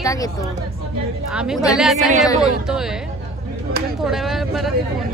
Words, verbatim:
घेतो आम्ही भले आता हे बोलतोय पण थोड्या वेळ परत फोन